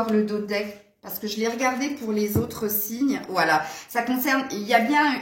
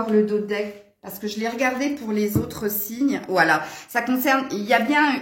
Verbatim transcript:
le dos de deck parce que je l'ai regardé pour les autres signes. Voilà, ça concerne, il y a bien